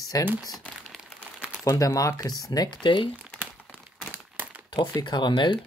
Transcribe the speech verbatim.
Cent von der Marke Snack Day. Toffee Karamell.